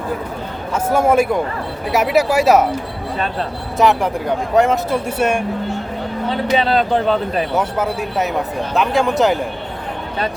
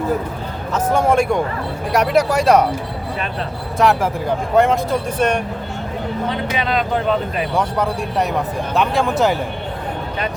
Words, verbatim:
আসসালামু আলাইকুম। এই গাভিটা কয় দাঁত? চার দাঁত। চার দাঁতের গাভি। কয় মাস চলতেছে? মানে বিয়ানা দশ বারো দিন টাইম। দশ বারো দিন টাইম আছে। দাম কেমন চাইলেন?